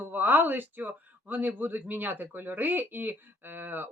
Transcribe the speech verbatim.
що вони будуть міняти кольори і е,